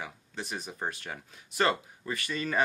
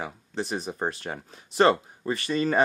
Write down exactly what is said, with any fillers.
This is a first gen. So we've seen